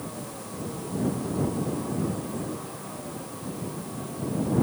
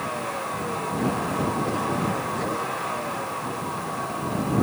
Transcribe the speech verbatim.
(no speech)